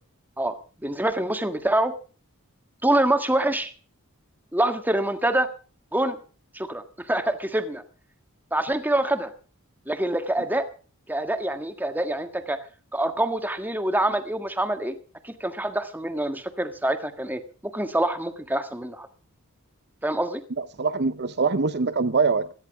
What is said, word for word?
اه بنزيما في الموسم بتاعه طول الماتش وحش، لحظه الريمونتادا جون شكرا كسبنا. فعشان كده واخدها. لكن كاداء، كاداء يعني ايه كاداء؟ يعني انت ك... كارقام وتحليل وده عمل ايه ومش عمل ايه، اكيد كان في حد احسن منه. انا مش فاكر ساعتها كان ايه، ممكن صلاح ممكن كان احسن منه حتى. فاهم قصدي؟ لا صلاح الم- صلاح الموسم ده كان ضايع وقت.